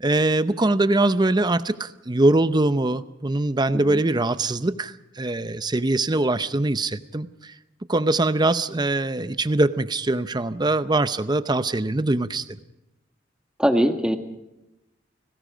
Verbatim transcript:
Eee, bu konuda biraz, böyle, artık yorulduğumu, bunun Hı bende, böyle, hı. bir rahatsızlık, eee, seviyesine ulaştığını hissettim. Bu konuda sana biraz, eee, içimi dökmek istiyorum şu anda. Varsa da tavsiyelerini duymak isterim. Tabii, eee